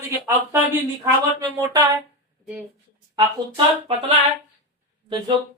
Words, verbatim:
देखिए अवसर भी लिखावट में मोटा है और उत्तर पतला है, तो जो